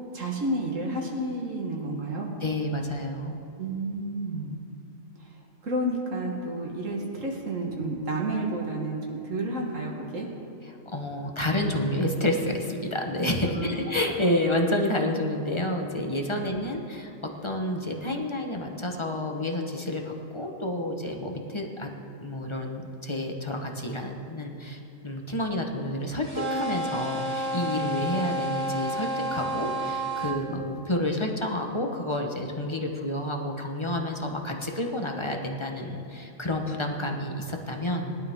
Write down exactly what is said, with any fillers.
자신의 일을 하시는 건가요? 네, 맞아요. 음. 그러니까 또 일의 스트레스는 좀 남의 일보다는 좀 덜한가요, 그게? 어 다른 종류의 스트레스가 있습니다. 네. 예 완전히 다른 종류인데요. 이제 예전에는 어떤 이제 타임라인에 맞춰서 위에서 지시를 받고 또 이제 뭐 밑에 아 뭐 이런 제 저랑 같이 일하는 음 팀원이나 동료들을 설득하면서 이 일을 왜 해야 되는지 설득하고 그 막 목표를 설정하고 그걸 이제 동기를 부여하고 격려하면서 막 같이 끌고 나가야 된다는 그런 부담감이 있었다면